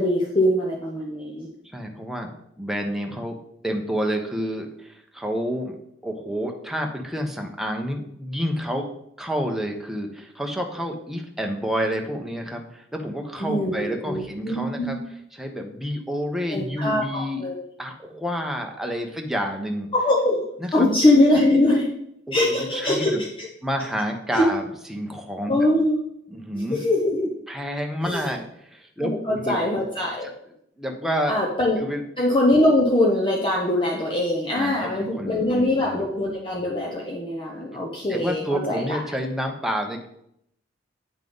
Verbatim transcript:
ดีขึ้นอะไรประมาณนี้ ใช่ เพราะว่าแบรนด์เนมเขาเต็มตัวเลย คือเขา โอ้โฮ ถ้าเป็นเครื่องสำอางนี่ยิ่งเขาเข้าเลย คือเขาชอบเข้า Eve and Boy อะไรพวกนี้อะครับ แล้วผมก็เขอื้าไป แล้วก็เห็นเขานะครับม ใช้แบบ Biore เห็นภาพUV ออกเลย Aqua อะไรสักอย่างหนึ่งโอ้โฮ นะครับ จำชื่อไม่ได้ด้วย โอ้โฮ ใช้แบบมหากาพย์สิ่งของเอแบบ อ อื้อฮือ แพงมาก แลอ้ืวม เผผ้าใจ แบบ ช ๆ แบบว่า อา เป็น คือเป็น เป็นคนที่ลงทุนในการดูแลตัวเอง ออา า เขาเปเป็็น นคน เป็นเพื่อนที่แบบลงทุนในการดูแลตัวเองในนั้น โอเค แต่ว่าตัเขว้าใจไดผมเนี่ย้ ใช้น้ำเปล่าใน